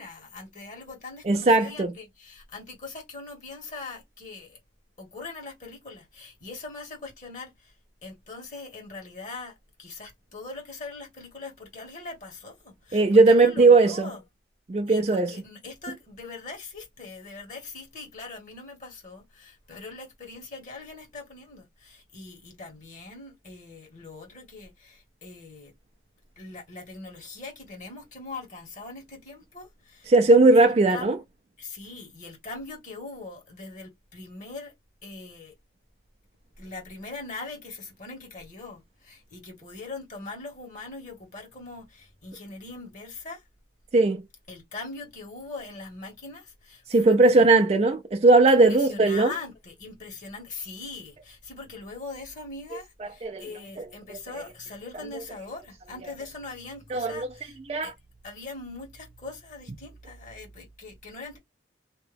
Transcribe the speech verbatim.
ante algo tan desconocido, ante, ante cosas que uno piensa que ocurren en las películas. Y eso me hace cuestionar, entonces, en realidad, quizás todo lo que sale en las películas es porque a alguien le pasó. Eh, yo también digo eso. Yo pienso eso. Esto de verdad existe, de verdad existe, y claro, a mí no me pasó, pero es la experiencia que alguien está poniendo. Y, y también eh, lo otro que eh, la, la tecnología que tenemos, que hemos alcanzado en este tiempo, se ha sido muy rápida, ¿no? Sí, y el cambio que hubo desde el primer, eh, la primera nave que se supone que cayó y que pudieron tomar los humanos y ocupar como ingeniería inversa. Sí. El cambio que hubo en las máquinas. Sí, fue impresionante, ¿no? Esto habla de Roosevelt, ¿no? Impresionante, impresionante, sí. Sí, porque luego de eso, amiga, eh, empezó, salió el condensador. Antes de eso no habían cosas, eh, había muchas cosas distintas eh, que, que no eran